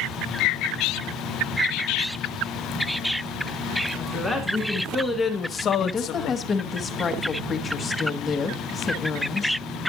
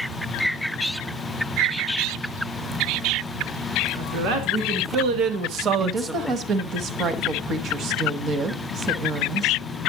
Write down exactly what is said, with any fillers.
After that, we can fill it in with solid cement. Does the husband of this frightful creature still live? Said Aramis.